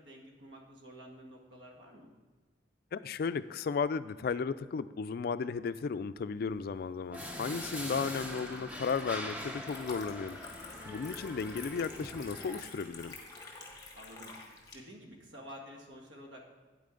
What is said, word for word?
denge kurmakta zorlandığın noktalar var mı? Ya şöyle kısa vadede detaylara takılıp uzun vadeli hedefleri unutabiliyorum zaman zaman. Hangisinin daha önemli olduğuna karar vermekte de çok zorlanıyorum. Bunun için dengeli bir yaklaşımı nasıl oluşturabilirim? Anladım. Dediğin gibi kısa vadeli sonuçlara